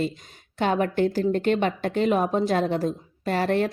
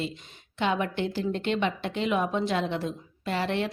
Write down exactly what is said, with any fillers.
కాబట్టి తిండికి బట్టకి లోపం జరగదు. పేరయ్య